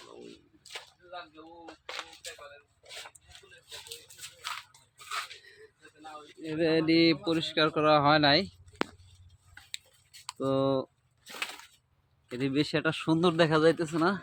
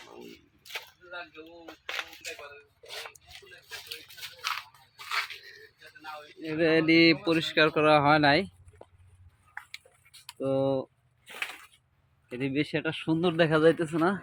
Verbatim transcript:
এটি পরিষ্কার করা হয় নাই, তো এটি বেশি একটা সুন্দর দেখা যাইতেছে না।